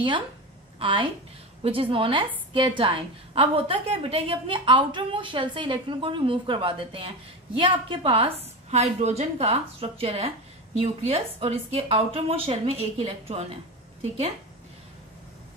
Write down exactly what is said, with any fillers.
Ion which is known as cation। अब होता क्या है बेटा, ये अपने आउटर मोस्ट शेल से इलेक्ट्रॉन को रिमूव करवा देते हैं। ये आपके पास हाइड्रोजन का स्ट्रक्चर है, न्यूक्लियस, और इसके आउटर मोस्ट शेल में एक इलेक्ट्रॉन है, ठीक है।